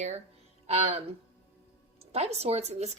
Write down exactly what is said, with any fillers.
here. Um, Five of Swords, this